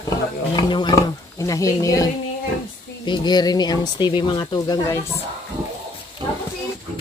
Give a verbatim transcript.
Ayan yung ano, inahin ni Piggery ni Ems T V mga tugang guys.